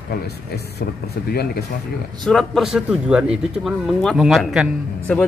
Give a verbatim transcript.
Kalau surat persetujuan dikasih masuk juga. Surat persetujuan itu cuma menguatkan. menguatkan.